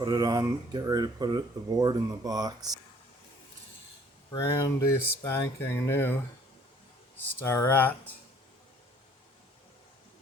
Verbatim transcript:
put it on, get ready to put it, the board in the box. Brandy spanking new Starrett